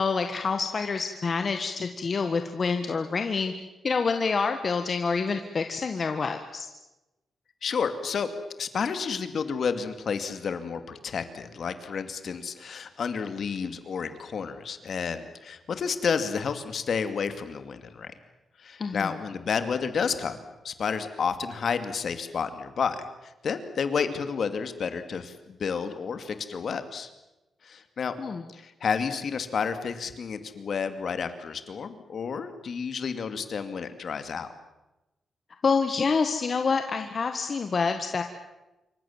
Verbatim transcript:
like how spiders manage to deal with wind or rain, you know, when they are building or even fixing their webs. Sure. So spiders usually build their webs in places that are more protected, like for instance, under leaves or in corners. And what this does is it helps them stay away from the wind and rain. Now, when the bad weather does come, spiders often hide in a safe spot nearby. Then they wait until the weather is better to f- build or fix their webs. Now, Hmm. have you seen a spider fixing its web right after a storm, or do you usually notice them when it dries out? Well, yes, you know what? I have seen webs that